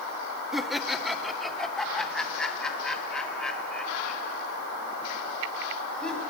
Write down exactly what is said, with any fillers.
(no speech)